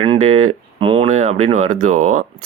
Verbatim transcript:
ரெண்டு மூணு அப்படின்னு வருதோ